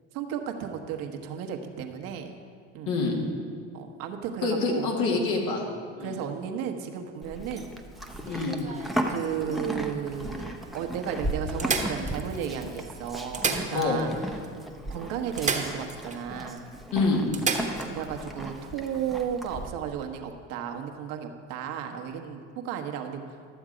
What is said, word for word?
성격 같은 것들은 이제 정해져 있기 때문에, 음, 응. 어, 아무튼 그, 그, 어, 그래갖고, 그래, 얘기해봐. 그래서 언니는 지금 보면은, 그, 어, 내가, 내가 저번에 잘못 얘기한 게 있어. 그러니까 어. 건강해져야 되는 것 같잖아. 응. 그래가지고, 토가 없어가지고 언니가 없다. 언니 건강이 없다. 라고 얘기했는데, 토가 아니라 언니